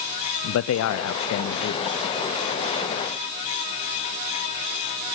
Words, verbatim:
But they are outstanding foods.